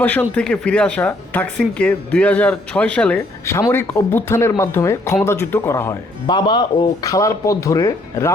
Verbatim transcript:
নির্বাসন থেকে ফিরে আসা থাকসিনকে দুই হাজার ছয় সালে সামরিক অভ্যুত্থানের মাধ্যমে ক্ষমতাচ্যুত করা হয়। বাবা ও খালার পথ ধরে